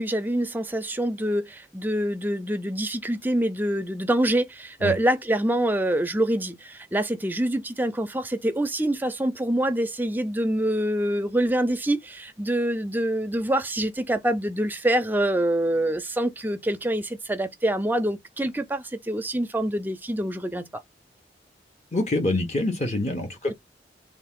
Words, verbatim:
j'avais une sensation de de de de de difficulté, mais de de de danger, heu, Ouais. là clairement, heu, je l'aurais dit. Là, c'était juste du petit inconfort, c'était aussi une façon pour moi d'essayer de me relever un défi, de de de voir si j'étais capable de de le faire, heu, sans que quelqu'un essaie de s'adapter à moi, donc quelque part, c'était aussi une forme de défi, donc je regrette pas. OK, bah nickel, ça génial en tout cas.